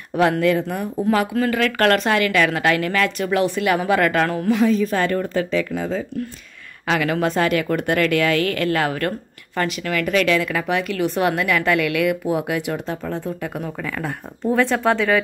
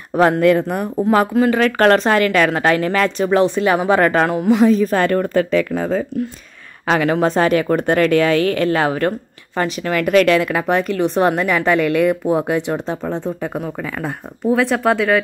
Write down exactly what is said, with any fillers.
വന്നിരുന്നു. ഉമ്മാക്കും മുൻ റെഡ് കളർ സാരി ഉണ്ടായിരുന്നു കേട്ടോ. അതിന് മാച്ച് ബ്ലൗസ് ഇല്ലാന്ന് പറഞ്ഞിട്ടാണ് ഉമ്മ ഈ സാരി കൊടുത്തിട്ടേക്കണത്. അങ്ങനെ ഉമ്മ സാരിയൊക്കെ കൊടുത്ത് റെഡിയായി. എല്ലാവരും ഫംഗ്ഷന് വേണ്ടി റെഡിയായി നിൽക്കണം. അപ്പോൾ കില്ലൂസ് വന്ന് ഞാൻ തലയിൽ പൂവൊക്കെ വെച്ച് കൊടുത്തപ്പോൾ അത് തൊട്ടൊക്കെ നോക്കണേ. അണ്ടാ പൂ വെച്ചപ്പോൾ അതിലൊരു